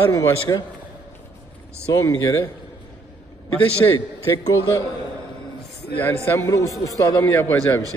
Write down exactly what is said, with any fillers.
Var mı başka? Son bir kere. Bir başka? De şey, tek kolda yani sen bunu usta adamın yapacağı bir şey.